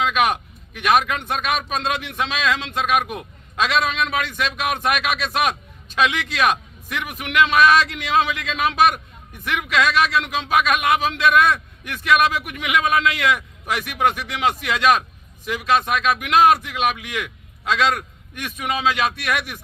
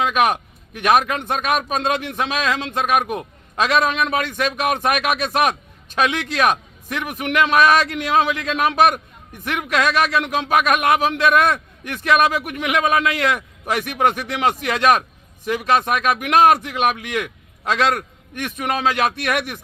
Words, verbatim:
कहा कि झारखंड सरकार पंद्रह दिन समय है हेमंत सरकार को, अगर आंगनबाड़ी सेविका और सहायिका के साथ छली किया, सिर्फ सुनने में आया है कि नियमावली के नाम पर सिर्फ कहेगा कि अनुकंपा का लाभ हम दे रहे हैं, इसके अलावा कुछ मिलने वाला नहीं है। तो ऐसी परिस्थिति में अस्सी हजार सेविका सहायिका बिना आर्थिक लाभ लिए अगर इस चुनाव में जाती है